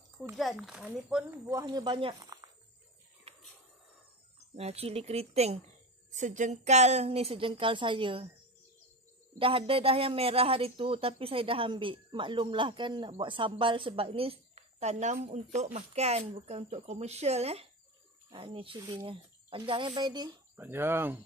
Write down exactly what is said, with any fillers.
hujan. Ha, ni pun buahnya banyak. Nah, cili keriting. Sejengkal ni sejengkal saya. Dah ada dah yang merah hari tu, tapi saya dah ambil. Maklumlah kan nak buat sambal sebab ni tanam untuk makan, bukan untuk komersial eh. Ha, ni cilinya. Panjangnya Baidi? Panjang.